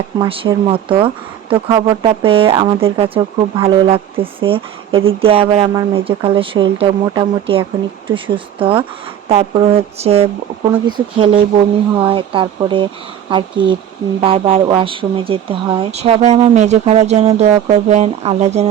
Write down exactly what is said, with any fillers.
এক মাসের মতো। তো খবরটা পেয়ে আমাদের কাছেও খুব ভালো লাগতেছে। এদিক দিয়ে আবার আমার মেজো খালার শরীরটা মোটামুটি এখন একটু সুস্থ। তারপরে হচ্ছে কোনো কিছু খেলেই বমি হয়, তারপরে আর কি বারবার ওয়াশরুমে যেতে হয়। সবাই আমার মেজো খালার জন্য দোয়া করবেন, আল্লাহ যেন